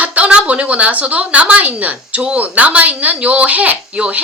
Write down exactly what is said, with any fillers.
다 떠나보내고 나서도 남아있는, 조, 남아있는 요 해, 요 해